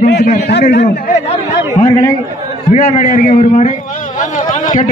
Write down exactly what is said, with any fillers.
அவர்களை விழா மேடை அருகே வருமாறு கேட்டு